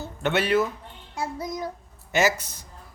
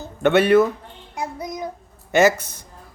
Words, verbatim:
W X